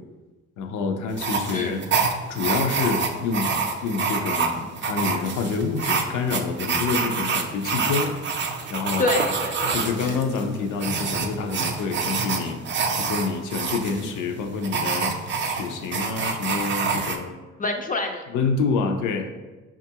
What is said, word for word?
然后它其实主要是用用这个它里面的化学物质干扰了我们这个感觉气氛，然后就是刚刚咱们提到一些小它可能会根据你，比如说你喜欢吃甜食，包括你的血型啊什么这个闻出来的温度啊，对。